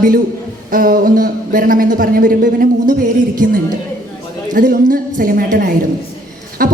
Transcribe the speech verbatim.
ബിലു ഒന്ന് വരണമെന്ന് പറഞ്ഞു വരുമ്പോൾ ഇവനെ മൂന്ന് പേര് ഇരിക്കുന്നുണ്ട്. അതിലൊന്ന് സലിമേട്ടനായിരുന്നു.